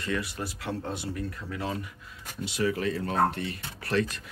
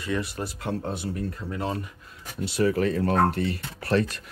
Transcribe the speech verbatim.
Here, so this pump hasn't been coming on and circulating around the plate.